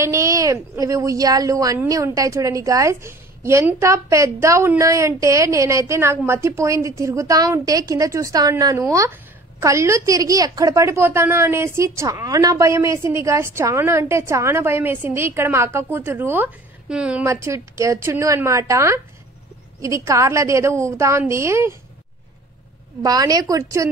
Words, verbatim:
ఇవి ఉయ్యాలు అన్ని ఉంటాయి చూడండి గాయ్స్. ఎంత పెద్ద ఉన్నాయంటే నేనైతే నాకు మతిపోయింది. తిరుగుతా ఉంటే కింద చూస్తా ఉన్నాను, కళ్ళు తిరిగి ఎక్కడ పడిపోతానా అనేసి చాలా భయం వేసింది గాయ్స్. చాలా అంటే చాలా భయం వేసింది. ఇక్కడ మా అక్క కూతురు మా చున్ను అనమాట, ఇది కార్లది ఏదో ఊగుతా ఉంది, బానే కూర్చుంది.